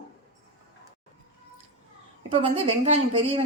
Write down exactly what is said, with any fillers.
இப்போ வந்து வெங்காயம் பெரிய